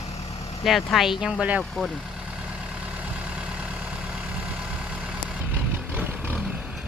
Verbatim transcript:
แล้วไทยยังบ่แล้วกล